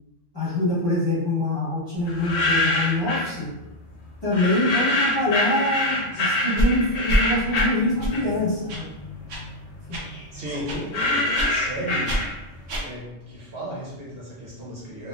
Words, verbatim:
ajuda, por exemplo, uma rotina de home office, também vamos trabalhar descobrindo informações ruins com a criança. Sim. É, que fala a respeito dessa questão das crianças.